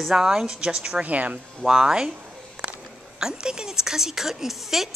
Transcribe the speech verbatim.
Designed just for him. Why? I'm thinking it's because he couldn't fit